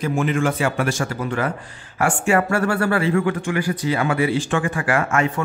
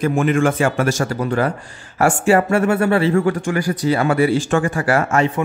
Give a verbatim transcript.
কে মনিরুল আছি আপনাদের সাথে বন্ধুরা। আজকে আপনাদের মাঝে আমরা রিভিউ করতে চলে এসেছি আমাদের স্টকে থাকা আইফোন